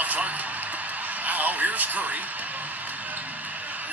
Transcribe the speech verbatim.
Now here's Curry.